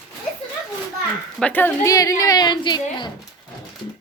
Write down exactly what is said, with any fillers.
Bakalım diğerini beğenecek mi?